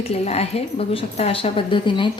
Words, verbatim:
घेतलेला आहे. बघू शकता अशा पद्धतीने